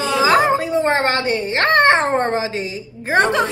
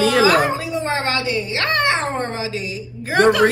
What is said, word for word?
I don't even worry about that. I don't worry about that. Girl,